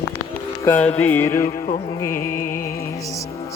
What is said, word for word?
കതിരു പൊങ്ങി